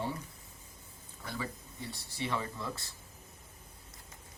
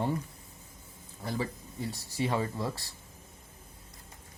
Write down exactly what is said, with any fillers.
Well, but we'll see how it works.